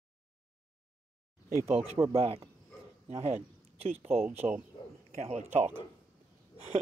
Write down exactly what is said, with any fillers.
Hey folks, we're back. Now I had tooth pulled, so can't really talk.